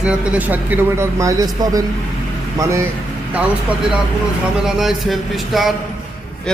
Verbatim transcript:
তেলে ষাট kilometre mileage পাবেন, মানে কাগজপাতির আর কোনো ঝামেলা নাই, সেলফ স্টার্ট।